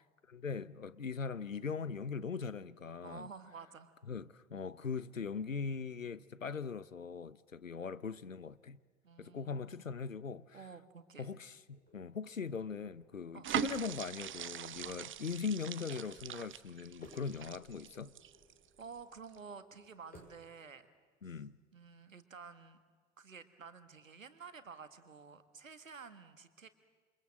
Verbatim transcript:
근데 어, 이 사람이 이병헌이 연기를 너무 잘하니까 어, 맞아. 그, 어, 그 진짜 연기에 진짜 빠져들어서 진짜 그 영화를 볼 수 있는 것 같아. 그래서 꼭 한번 음, 추천을 해주고 어, 어, 볼게. 혹시 어, 혹시 너는 그 어. 최근에 본 거 아니어도 네가 인생 명작이라고 생각할 수 있는 뭐 그런 영화 같은 거 있어? 어, 그런 거 되게 많은데, 음. 음, 일단, 그게 나는 되게 옛날에 봐가지고, 세세한 디테일